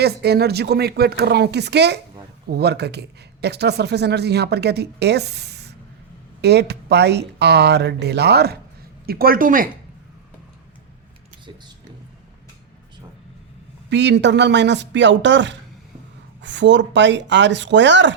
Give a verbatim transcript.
इस एनर्जी को मैं इक्वेट कर रहा हूँ किसके, वर्क के। एक्स्ट्रा सरफेस एनर्जी यहाँ पर क्या थी, S eight pi are del are equal to में P internal minus P outer four pi are square